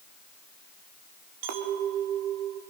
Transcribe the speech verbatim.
(no speech)